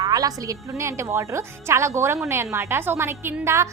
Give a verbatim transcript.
చాలా అసలు ఎట్లున్నాయి అంటే వాటర్ చాలా ఘోరంగా ఉన్నాయి అనమాట. సో మనకి కింద